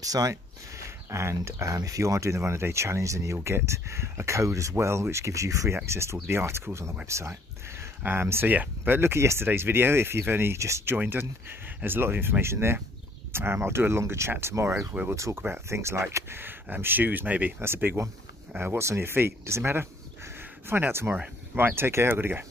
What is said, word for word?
website. And um, if you are doing the Run a Day challenge, then you'll get a code as well, which gives you free access to all the articles on the website. Um, so yeah, but look at yesterday's video if you've only just joined in. There's a lot of information there. Um, I'll do a longer chat tomorrow where we'll talk about things like um, shoes, maybe. That's a big one. Uh, what's on your feet? Does it matter? Find out tomorrow. Right, take care. I've got to go.